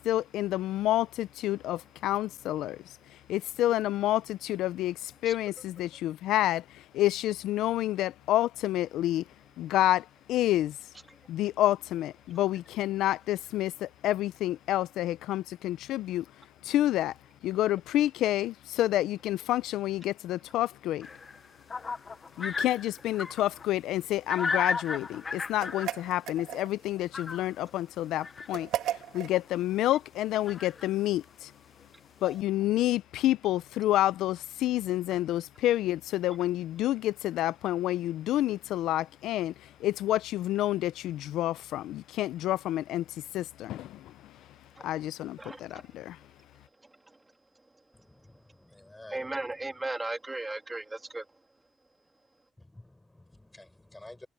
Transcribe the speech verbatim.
still in the multitude of counselors. It's still in the multitude of the experiences that you've had. It's just knowing that ultimately God is the ultimate, but we cannot dismiss everything else that had come to contribute to that. You go to pre-K so that you can function when you get to the twelfth grade. You can't just be in the twelfth grade and say, I'm graduating. It's not going to happen. It's everything that you've learned up until that point. We get the milk and then we get the meat. But you need people throughout those seasons and those periods so that when you do get to that point, when you do need to lock in, it's what you've known that you draw from. You can't draw from an empty cistern. I just want to put that out there. Amen. Amen. I agree. I agree. That's good. Can, can I just